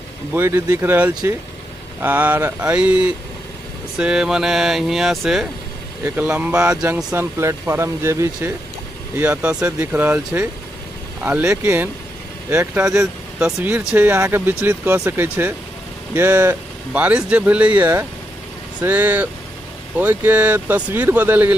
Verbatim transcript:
Board दिख रहा छी और आई से माने यहाँ से एक लंबा जंक्शन प्लेटफॉर्म जे भी छे ये से दिख रहा छे। आ लेकिन एकटा जे तस्वीर छे यहाँ के विचलित कर सके छे ये बारिश जे भेले से ओई के तस्वीर बदल गेल।